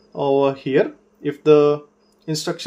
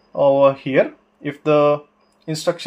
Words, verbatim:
over here. If the instruction